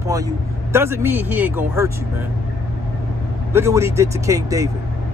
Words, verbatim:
on you doesn't mean he ain't gonna hurt you, man. Look at what he did to King David.